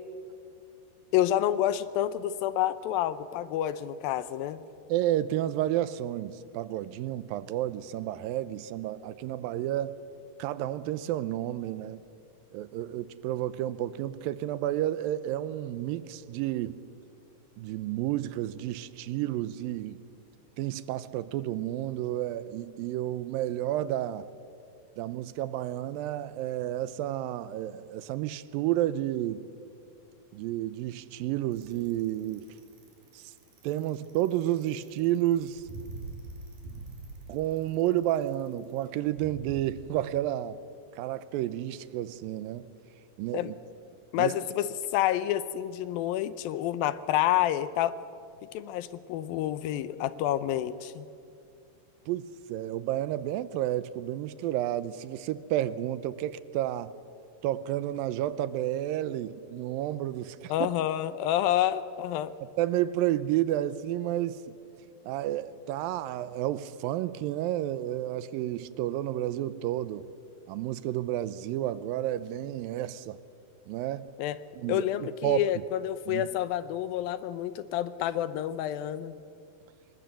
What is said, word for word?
eu já não gosto tanto do samba atual, do pagode, no caso, né? É, tem umas variações, pagodinho, pagode, samba reggae, samba. Aqui na Bahia, cada um tem seu nome, né? Eu, eu- eu te provoquei um pouquinho, porque aqui na Bahia é, é um mix de, de músicas, de estilos, e tem espaço para todo mundo. É, e, e o melhor da, da música baiana é essa, é essa mistura de, de, de estilos, e temos todos os estilos com o molho baiano, com aquele dendê, com aquela característica assim, né? Né? Mas se você sair assim de noite, ou na praia e tal, o que que mais que o povo ouve atualmente? Pois é, o baiano é bem eclético, bem misturado. Se você pergunta o que é que está tocando na J B L, no ombro dos caras, Aham, aham, aham. até meio proibido é assim, mas ah, é, tá, é o funk, né? Eu acho que estourou no Brasil todo. A música do Brasil agora é bem essa, né? É, eu lembro Hip que hop. quando eu fui a Salvador, rolava muito o tal do pagodão baiano.